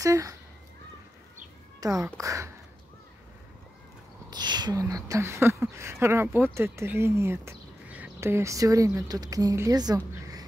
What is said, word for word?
Це так. Что она там работает или нет? То я все время тут к ней лезу